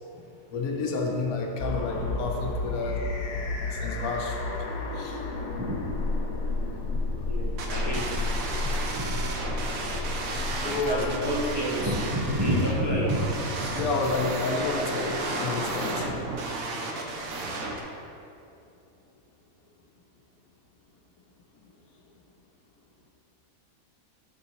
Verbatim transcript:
But thi- this has been like kind of like the perfect weather since last Yeah, I mean, so that's what feels being alive. year. I was like, I know that's it. I understand.